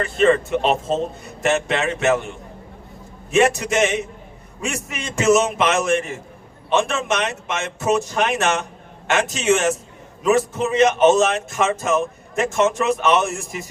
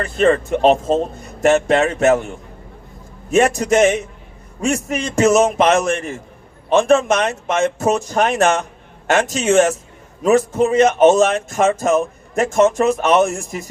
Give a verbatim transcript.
here to uphold that very value. Yet today, we see it being violated, undermined by a pro-China, anti-U S, North Korea aligned cartel that controls our institutions.